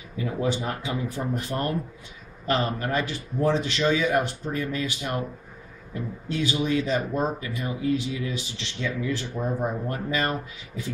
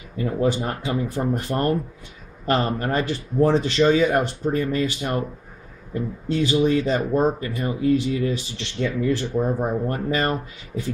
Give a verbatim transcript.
and it was not coming from my phone. Um, and I just wanted to show you it. I was pretty amazed how easily that worked and how easy it is to just get music wherever I want now. If you